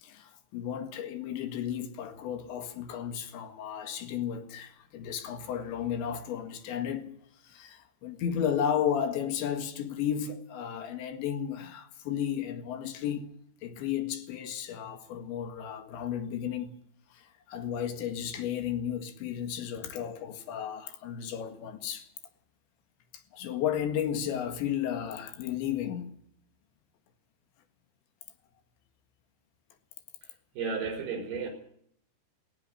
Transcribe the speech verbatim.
We want immediate relief, but growth often comes from uh, sitting with the discomfort long enough to understand it. When people allow uh, themselves to grieve uh, an ending fully and honestly, they create space uh, for a more uh, grounded beginning. Otherwise, they're just layering new experiences on top of uh, unresolved ones. So, what endings uh, feel uh, relieving? Yeah, definitely.